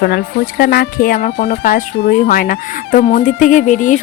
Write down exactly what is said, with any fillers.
Tonal fuchka না খেয়ে আমার কোনো কাজ শুরুই হয় না। তো মন্দির থেকে বেরিয়ে